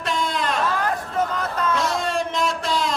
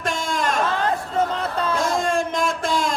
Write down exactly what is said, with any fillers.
माता